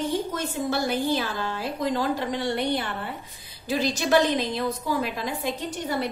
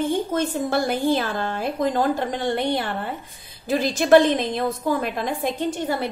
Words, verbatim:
ही कोई सिंबल नहीं आ रहा है, कोई नॉन टर्मिनल नहीं आ रहा है जो रीचेबल ही नहीं है, उसको हमें हटाना है। सेकेंड चीज हमें